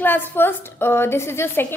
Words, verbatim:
Class first, uh, this is your second